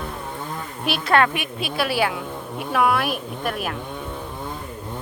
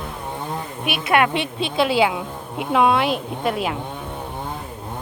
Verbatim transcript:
พริกค่ะพริกพริกกะเหรี่ยงพริกน้อยพริกกะเหรี่ยง